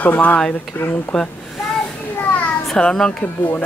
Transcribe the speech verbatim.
mai perché comunque saranno anche buone.